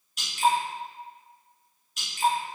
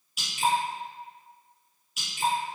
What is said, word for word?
(no speech)